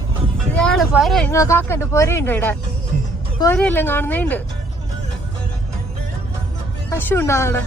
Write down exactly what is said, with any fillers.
ഇയാള് പോര നിങ്ങളെ കാക്കന്റെ പോരയുണ്ട് ഇവിടെ. പോരയെല്ലാം കാണുന്നുണ്ട്. പശു ഉണ്ടോ അവിടെ?